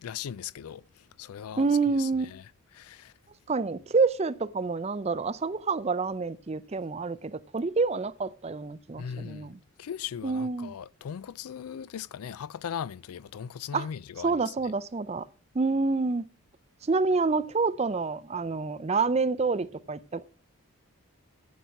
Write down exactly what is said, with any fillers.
らしいんですけど、それはう好きですーん。ね。確かに九州とかもなんだろう、朝ごはんがラーメンっていう県もあるけど、鳥ではなかったような気がするな。うん。九州はなんうん。か、豚骨ですかね。博多ラーメンといえば豚骨のイあ、メージがありますね。そうだそうだそうだ。うん。ちなみにあの京都のあのラーメン通りとか行った